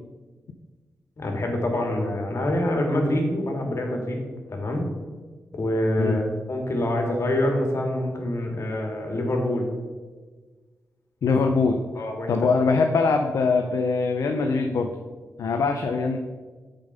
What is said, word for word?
انا بحب طبعا، انا هنا مدريد وبلعب بريال مدريد تمام. مم. وممكن لو عايز اغير مثلا ممكن آه ليفربول. ليفربول. اه، طب وانت؟ وانا بحب العب ب- بريال مدريد برضه، انا بعشق ريال